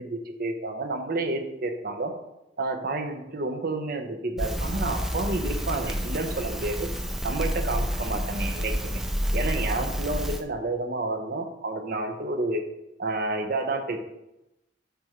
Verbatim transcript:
எந்திரிச்சு போயிருக்காங்க. நம்மளே ஏத்தி பேசினாலும், அ தாய் வந்துட்டு ரொம்பவுமே அந்த ஃபீட்பேக் ஆனா அப்பாவும் இருப்பாங்க. இல்லன்னு சொல்ல முடியாது. நம்மள்ட்ட காமிச்சுக்க மாட்டாங்க என்னைக்குமே. ஏன்னா என் புள்ள வந்துட்டு நல்ல விதமா வளரணும். அவனுக்கு நான் வந்துட்டு ஒரு அ இதா தான் தெரியும்.